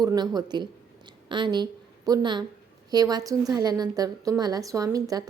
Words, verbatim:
पूर्ण होतील. आणि पुन्हा हे वाचून झाल्यानंतर तुम्हाला स्वामींचा